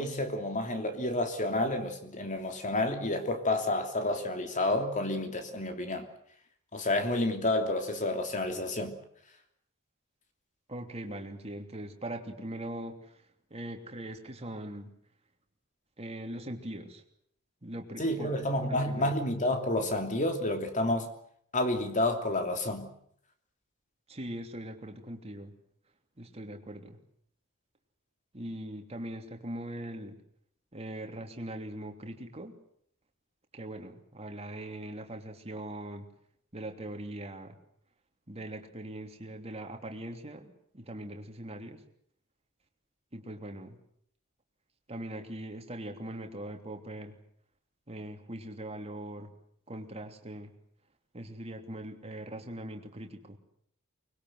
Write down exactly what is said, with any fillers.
inicia como más en lo irracional, en lo, en lo emocional, y después pasa a ser racionalizado con límites, en mi opinión. O sea, es muy limitado el proceso de racionalización. Ok, vale, sí. Entonces, para ti primero eh, crees que son eh, los sentidos. Lo pri- Sí, creo que por, estamos por más, más primero. limitados por los sentidos de lo que estamos habilitados por la razón. Sí, estoy de acuerdo contigo. Estoy de acuerdo. Y también está como el eh, racionalismo crítico, que bueno, habla de la falsación, de la teoría, de la experiencia, de la apariencia y también de los escenarios. Y pues bueno, también aquí estaría como el método de Popper, eh, juicios de valor, contraste. Ese sería como el eh, razonamiento crítico.